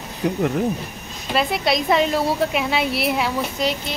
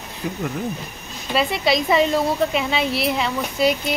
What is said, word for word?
क्यों कर रहे हो? वैसे कई सारे लोगों का कहना ये है मुझसे कि